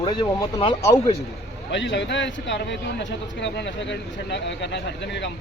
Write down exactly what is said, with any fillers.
ਥੋੜੇ ਜਿਹੇ ਮੁਹੰਮਤ ਨਾਲ ਆਊਗੇ ਜ਼ਰੂਰ। ਭਾਜੀ ਲੱਗਦਾ ਹੈ ਇਸ ਕਾਰਵਾਈ ਤੋਂ ਨਸ਼ਾ ਤਸਕਰ ਆਪਣਾ ਨਸ਼ਾ ਕਰਨਾ ਛੱਡ ਦੇਣਗੇ ਕੰਮ?